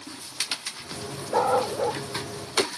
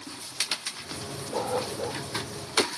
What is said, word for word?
(no speech)